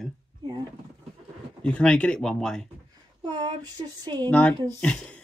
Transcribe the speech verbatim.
Yeah. You can only get it one way. Well, I was just saying. No. Because